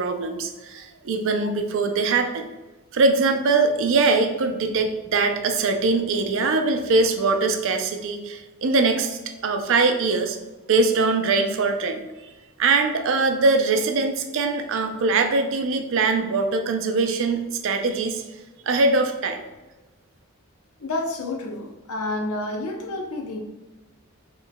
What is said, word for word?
problems even before they happen. For example, A I could detect that a certain area will face water scarcity in the next uh, five years based on rainfall trend. And uh, the residents can uh, collaboratively plan water conservation strategies ahead of time. That's so true. And uh, youth will be the